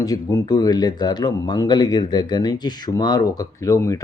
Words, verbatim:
నుంచి గుంటూరు వెళ్ళే దారిలో మంగళగిరి దగ్గర నుంచి సుమారు ఒక కిలోమీటర్